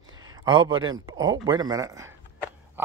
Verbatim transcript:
I hope I didn't. Oh, wait a minute.